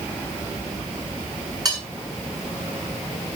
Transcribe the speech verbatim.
(no speech)